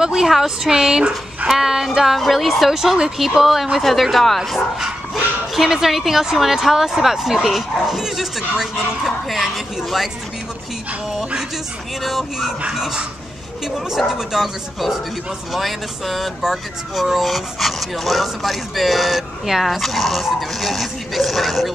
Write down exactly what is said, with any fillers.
Totally house trained and uh, really social with people and with other dogs. Kim, is there anything else you want to tell us about Snoopy? He's just a great little companion. He likes to be with people. He just, you know, he he, he wants to do what dogs are supposed to do. He wants to lie in the sun, bark at squirrels, you know, lie on somebody's bed. Yeah. That's what he wants to do. He, he makes money really